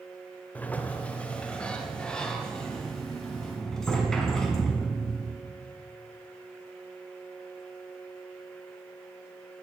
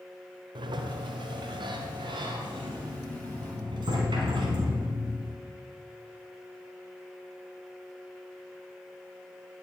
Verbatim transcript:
(no speech)